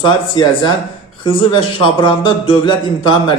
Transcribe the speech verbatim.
Siyazən Xızı və Şabranda Dövlət İmtahan Mərkəzi